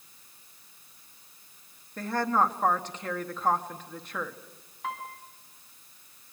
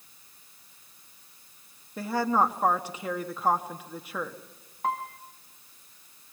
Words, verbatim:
They had not far to carry the coffin to the church.